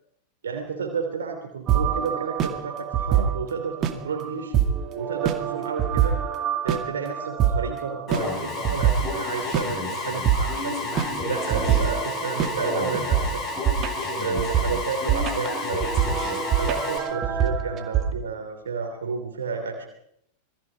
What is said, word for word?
يعني انت تقدر تلعب تكنترول كده الكاركتر بتاعتك في حرب، وتقدر تكنترول جيش، وتقدر تزوم على كده تلاقي نفسك في خريطه فيها حروب وفيها اكشن.